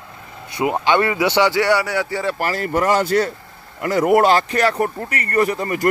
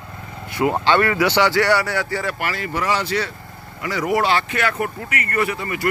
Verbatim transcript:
શું આવી દશા છે અને અત્યારે પાણી ભરાણા છે અને રોડ આખે આખો તૂટી ગયો છે. તમે જોઈ